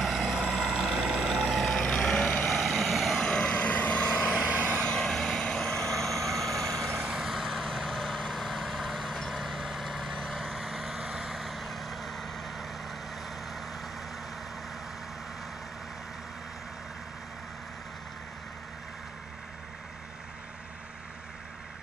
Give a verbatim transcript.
(no speech)